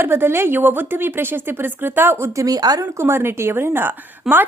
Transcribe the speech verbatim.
ಸಂದರ್ಭದಲ್ಲೇ ಯುವ ಉದ್ಯಮಿ ಪ್ರಶಸ್ತಿ ಪುರಸ್ಕೃತ ಉದ್ಯಮಿ ಅರುಣ್ ಕುಮಾರ್ ನೆಟ್ಟಿಯವರನ್ನ